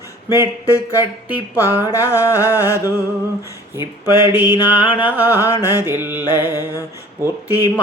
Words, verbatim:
மெட்டு கட்டி பாடாதோ இப்படி நானானதில்லை புத்தி